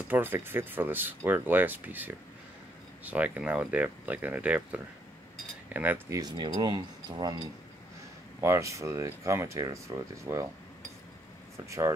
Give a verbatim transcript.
perfect fit for this square glass piece here. So I can now adapt like an adapter. And that gives me room to run wires for the commutator through it as well, for charge.